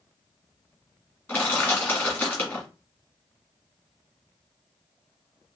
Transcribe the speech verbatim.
(no speech)